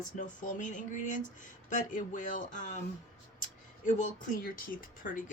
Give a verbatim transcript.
It's no foaming ingredients, but it will um, it will clean your teeth pretty good.